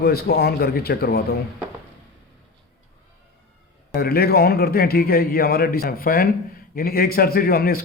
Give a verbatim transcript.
इसको ऑन करके चेक करवाता हूँ। रिले को ऑन करते हैं, ठीक है। ये हमारा फैन यानी एक साइड से जो हमने